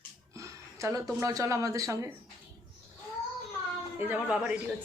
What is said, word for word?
চলো তোমরাও চলো আমাদের সঙ্গে। এই যে আমার বাবা রেডি হচ্ছে।